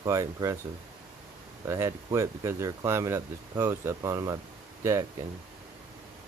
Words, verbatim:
quite impressive. But I had to quit because they were climbing up this post up on my deck, and